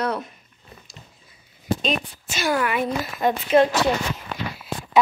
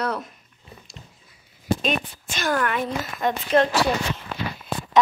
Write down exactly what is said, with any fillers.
Oh, it's time. Let's go check